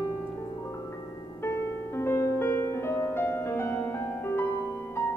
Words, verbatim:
(no speech)